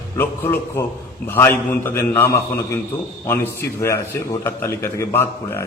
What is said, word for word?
লক্ষ লক্ষ ভাই বোন তাদের নাম এখনো কিন্তু অনিশ্চিত হয়ে আছে, ভোটার তালিকা থেকে বাদ পড়ে আছে।